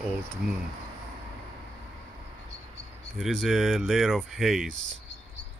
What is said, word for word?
old moon. There is a layer of haze